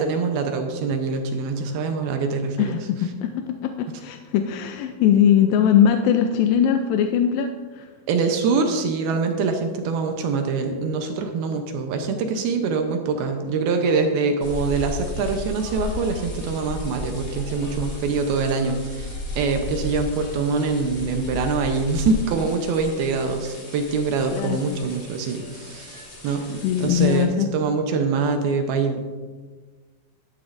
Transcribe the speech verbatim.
Tenemos la traducción aquí los chilenos, ya sabemos a qué te refieres. ¿Y si toman mate los chilenos, por ejemplo? En el sur, sí, realmente la gente toma mucho mate. Nosotros no mucho. Hay gente que sí, pero muy poca. Yo creo que desde como de la sexta región hacia abajo la gente toma más mate porque hace mucho más frío todo el año. Eh, qué sé yo, en Puerto Montt en, en verano hay como mucho veinte grados, veintiún grados, como mucho, mucho, sí. ¿No? Sí, Entonces se toma mucho el mate, para ir